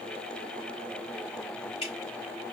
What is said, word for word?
(no speech)